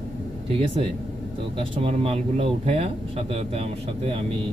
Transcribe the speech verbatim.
ঠিক আছে। তো কাস্টমার মালগুলো উঠায়া সাথে সাথে আমার সাথে আমি